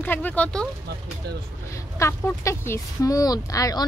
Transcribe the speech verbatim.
থাকবে কত? কাপড়টা কি স্মুথ আর